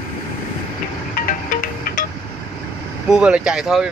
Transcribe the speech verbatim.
Mua về là chạy thôi.